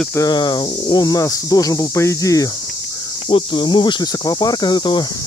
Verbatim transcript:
Это он у нас должен был, по идее, вот мы вышли с аквапарка этого